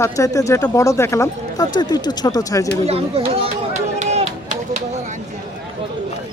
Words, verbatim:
তার চাইতে যেটা বড় দেখালাম তার চাইতে একটু ছোট সাইজের এগুলো।